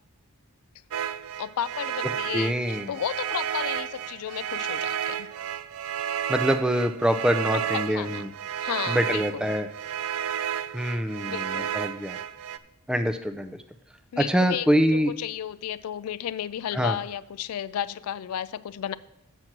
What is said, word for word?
और पापड़ बन ओके। गए, तो वो तो प्रॉपर इन्हीं सब चीज़ों में खुश हो जाते हैं। मतलब प्रॉपर नॉर्थ प्रॉपर इंडियन खाना। हाँ, बेटर रहता बिल्कुल, है। हुँ, बिल्कुल। समझ गया। Understood, understood. मीठे अच्छा में कोई, उनको चाहिए होती है तो मीठे में भी हलवा हाँ, या कुछ गाजर का हलवा ऐसा कुछ बना